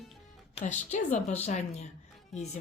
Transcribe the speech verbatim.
Та ще за бажання візьмемо